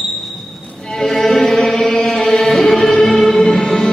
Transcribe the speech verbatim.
(no speech)